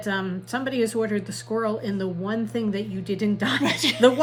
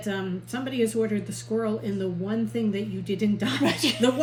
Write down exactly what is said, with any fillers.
Um, somebody has ordered the squirrel in the one thing that you didn't dodge. The